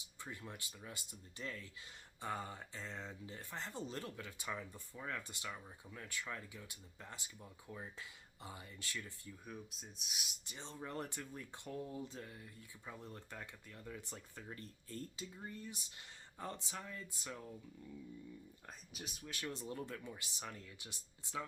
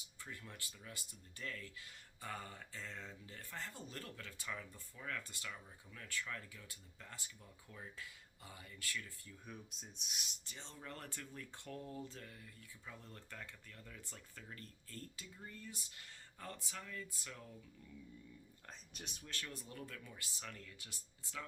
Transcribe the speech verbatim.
pretty much the rest of the day. Uh, and if I have a little bit of time before I have to start work, I'm going to try to go to the basketball court uh, and shoot a few hoops. It's still relatively cold. Uh, you could probably look back at the other. It's like thirty-eight degrees outside, so mm, I just wish it was a little bit more sunny. It just, it's not